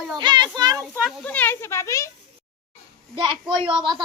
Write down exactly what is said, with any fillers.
এ গরু কত নিয়ে আইছে ভাবি? দেখ কই অবস্থা